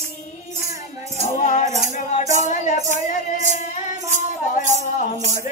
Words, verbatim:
हवा रंग डोले पैरे माँ मोरे